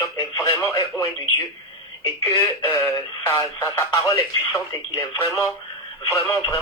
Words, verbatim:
est vraiment un oint de Dieu et que euh, sa, sa, sa parole est puissante et qu'il est vraiment, vraiment, vraiment